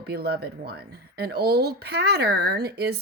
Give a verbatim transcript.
beloved one. An old pattern is